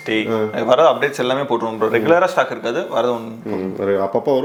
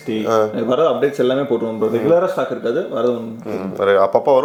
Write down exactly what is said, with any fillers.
Updates எல்லாமே போட்டுருவோம் bro. ரெகுலரா ஸ்டாக் இருக்காது, வரது ஒன்று அப்பப்போ